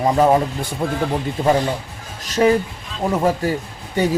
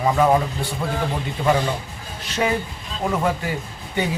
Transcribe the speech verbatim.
আমরা অনেক বছর পর্যন্ত ভোট দিতে পারো না, সেই অনুপাতে